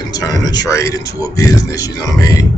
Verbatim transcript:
and turn a trade into a business, you know what I mean?